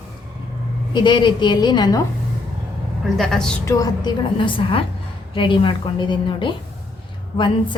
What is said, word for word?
ಇದೇ ರೀತಿಯಲ್ಲಿ ನಾನು ಉಳಿದ ಅಷ್ಟು ಹತ್ತಿಗಳನ್ನು ಸಹ ರೆಡಿ ಮಾಡ್ಕೊಂಡಿದ್ದೀನಿ ನೋಡಿ. ಒಂದು